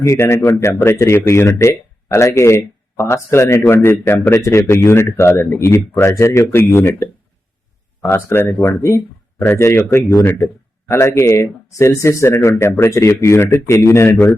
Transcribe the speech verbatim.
Heat అనేటువంటి temperature యొక్క unit, అలాగే పాస్కల్ అనేటువంటిది టెంపరేచర్ యొక్క యూనిట్ కాదండి, ఇది ప్రెషర్ యొక్క యూనిట్. పాస్కల్ అనేటువంటిది ప్రెషర్ యొక్క యూనిట్. అలాగే సెల్సియస్ అనేటువంటి టెంపరేచర్ యొక్క యూనిట్, కెల్విన్ అనేటువంటి